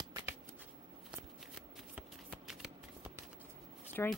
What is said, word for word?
Straight